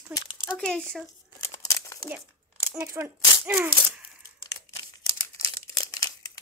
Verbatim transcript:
Okay, so yeah, next one.